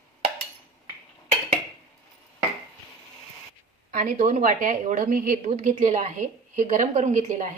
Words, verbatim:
आणि दोन वाट्या एवढं मी हे दूध घेतलेलं आहे, हे गरम करून घेतलेलं आहे.